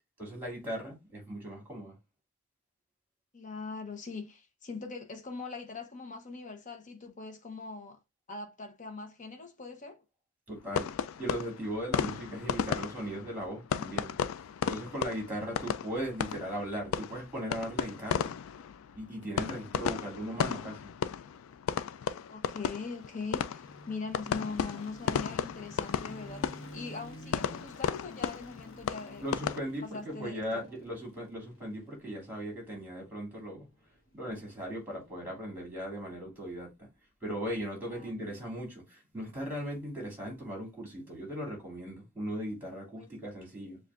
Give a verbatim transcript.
Entonces la guitarra es mucho más cómoda. Claro, sí. Siento que es como la guitarra es como más universal, sí, tú puedes como adaptarte a más géneros, ¿puede ser? Total. Y el objetivo de la música es imitar los sonidos de la voz también. Entonces con la guitarra tú puedes literal hablar, tú puedes poner a hablar la guitarra y, y tiene el registro vocal de un humano casi. Ok, ok. Mira, no, no, no, no sabía, interesante, de verdad. ¿Y aún sigues con tus clases o ya de momento ya Lo eh, suspendí porque pasaste pues de ya, ya- esto? lo, suspe- lo suspendí porque ya sabía que tenía de pronto lo, lo necesario para poder aprender ya de manera autodidacta. Pero oye, yo noto que te Claro. interesa mucho. No estás realmente interesada en tomar un cursito. Yo te lo recomiendo. Uno de guitarra Pues acústica sencillo.